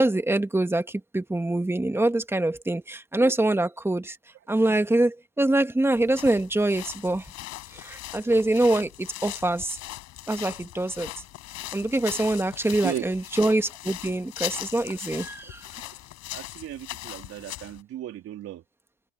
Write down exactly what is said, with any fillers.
what's the end goals that keep people moving and all this kind of thing. I know someone that codes. I'm like, he was like, nah, he doesn't enjoy it, but at least you know what it offers. That's why he does it. I'm looking for someone that actually like Yeah, enjoys coding because it's not easy. actually envy people like that that can do what they don't love.